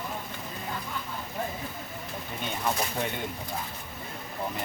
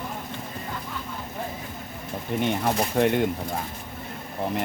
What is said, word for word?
ที่นี่เฮาบ่เคยลืมเพิ่นว่าพ่อแม่